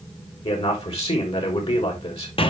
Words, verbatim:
He had not foreseen that it would be like this.